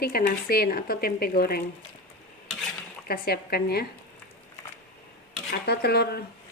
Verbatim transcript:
Ikan asin atau tempe goreng kita siapkan ya, atau telur